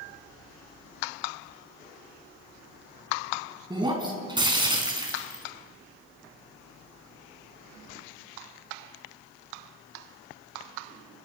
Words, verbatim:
What?